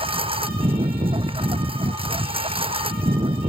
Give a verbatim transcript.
(no speech)